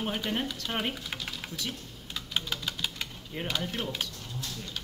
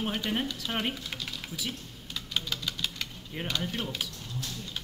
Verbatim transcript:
거 할 때는 차라리 굳이 얘를 안 할 필요가 없지.